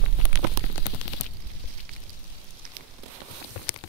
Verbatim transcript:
(no speech)